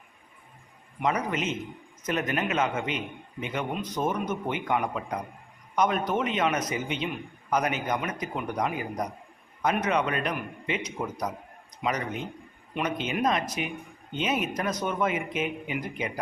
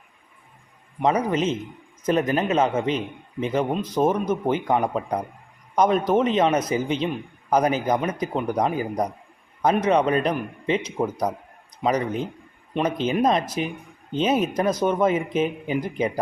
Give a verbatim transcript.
மலர்விழி சில தினங்களாகவே மிகவும் சோர்ந்து போய் காணப்பட்டாள். அவள் தோழியான செல்வியும் அதனை கவனித்து கொண்டுதான் இருந்தாள். அன்று அவளிடம் பேச்சு கொடுத்தாள். மலர்விழி, உனக்கு என்ன ஆச்சு? ஏன் இத்தனை சோர்வாக இருக்கே என்று கேட்டாள்.